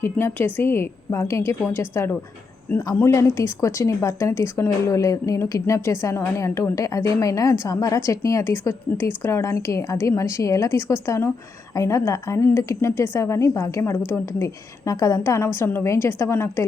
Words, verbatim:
Kidnap చేసి భాగ్యంకి phone చేస్తాడు. అమూల్యని తీసుకొచ్చి నీ భర్తని తీసుకొని వెళ్ళు, నేను కిడ్నాప్ చేశాను అని అంటూ ఉంటే, అదేమైనా సాంబారా చట్నీయా తీసుకొ తీసుకురావడానికి, అది మనిషి ఎలా తీసుకొస్తాను, అయినా ఆయన ఎందుకు కిడ్నాప్ చేసావని భాగ్యం అడుగుతూ ఉంటుంది. నాకు అదంతా అనవసరం, నువ్వేం చేస్తావో నాకు తెలియదు